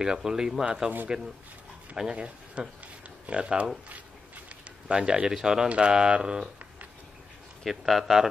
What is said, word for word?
tiga puluh lima atau mungkin banyak ya, nggak tahu. Belanja aja di sono, ntar kita taruh